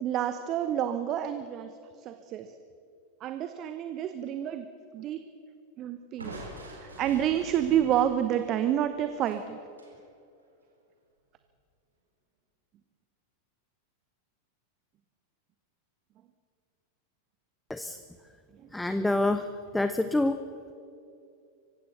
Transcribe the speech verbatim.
lasted longer and grasp success. Understanding this bring a deep mm, peace. And dreams should be work with the time, not to fight it. Yes, and uh, that's a true.